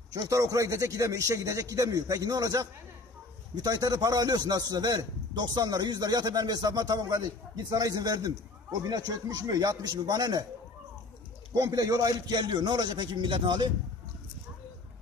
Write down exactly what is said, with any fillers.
Çocuklar okula gidecek gidemiyor, işe gidecek gidemiyor. Peki ne olacak? Müteahhitlerde para alıyorsun nasılsa ver. doksan lira, yüz lira yatır benim hesabıma, tamam kardeş. Git sana izin verdim. O bina çökmüş mü, yatmış mı, bana ne? Komple yol ayrılıp geliyor. Ne olacak peki milletin hali?